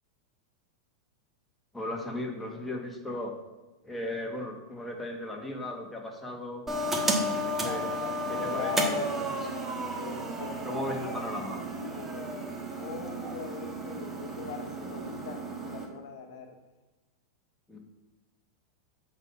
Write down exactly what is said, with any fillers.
Hola Samir, no sé si has visto, eh, bueno, los últimos detalles de la liga, lo que ha pasado. No sé, ¿qué te parece? ¿Cómo ves el panorama?